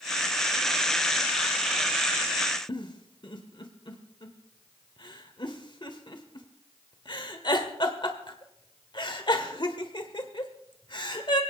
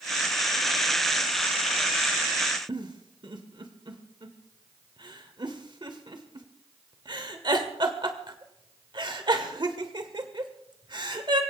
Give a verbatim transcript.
(no speech)